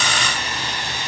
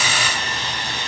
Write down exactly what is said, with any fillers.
(no speech)